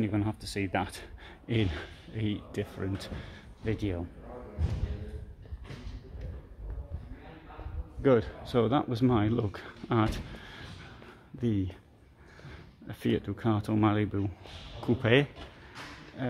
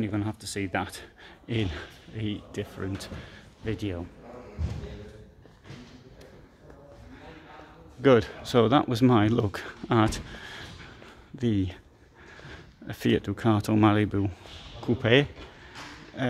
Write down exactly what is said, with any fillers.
You're going to have to see that in a different video. Good, so that was my look at the Fiat Ducato Malibu Coupe. Uh,